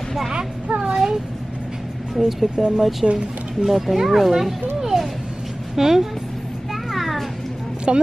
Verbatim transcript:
Max toys. We just picked that much of nothing, really. Hmm?